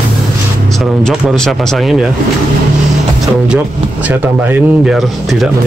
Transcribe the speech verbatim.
sarung jok baru saya pasangin ya. Sarung jok saya tambahin biar tidak